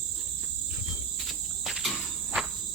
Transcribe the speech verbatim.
(no speech)